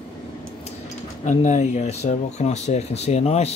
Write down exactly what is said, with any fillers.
And there you go. So what can I see? I can see a nice